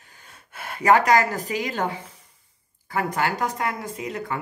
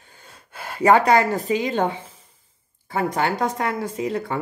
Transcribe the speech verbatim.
Ja, deine Seele. Kann sein, dass deine Seele krank ist.